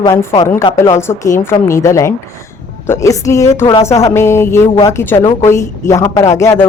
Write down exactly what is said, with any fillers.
one foreign couple also came from Netherlands, तो इसलिए थोड़ा सा हमें ये हुआ कि चलो कोई यहाँ पर आ गया, अदर